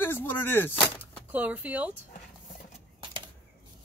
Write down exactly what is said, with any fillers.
This is what it is. Cloverfield.